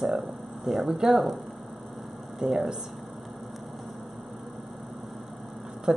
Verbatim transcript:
So there we go. There's